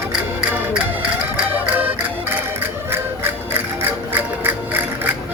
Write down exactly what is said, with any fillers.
(no speech)